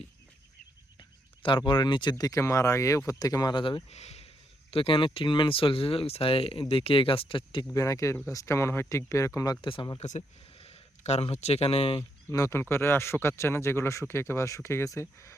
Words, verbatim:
তারপরে নিচের দিকে মারা গিয়ে উপর থেকে মারা যাবে। তো এখানে ট্রিটমেন্ট চলছে, চাই দেখে গাছটা টিকবে নাকি, গাছটা মনে হয় টিকবে এরকম লাগতেছে আমার কাছে। কারণ হচ্ছে এখানে নতুন করে আর শুকাচ্ছে না, যেগুলো শুকিয়ে একেবারে শুকিয়ে গেছে